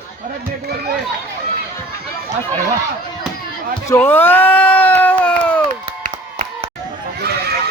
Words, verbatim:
चो